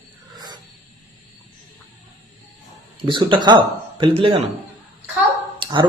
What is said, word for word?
বিস্কুটটা খাও, ফেলে দিলে কেন? খাও।